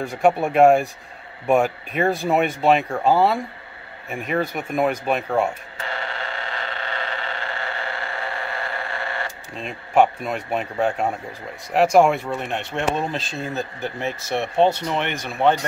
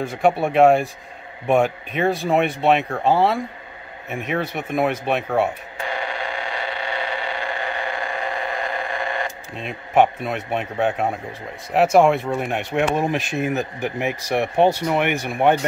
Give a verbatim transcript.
There's a couple of guys, but here's noise blanker on, and here's with the noise blanker off. And you pop the noise blanker back on, it goes away. So that's always really nice. We have a little machine that, that makes uh, pulse noise and wideband